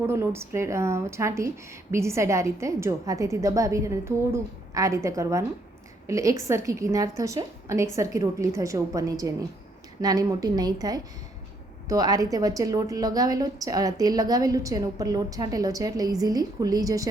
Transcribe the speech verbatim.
થોડો લોટ સ્પ્રેડ છાંટી બીજી સાઈડ આ રીતે જો હાથેથી દબાવી અને થોડું આ રીતે કરવાનું, એટલે એક સરખી કિનાર થશે અને એક સરખી રોટલી થશે ઉપર નીચેની, નાની મોટી નહીં થાય. તો આ રીતે વચ્ચે લોટ લગાવેલો જ છે, તેલ લગાવેલું છે અને ઉપર લોટ છાંટેલો છે એટલે ઇઝીલી ખુલ્લી જશે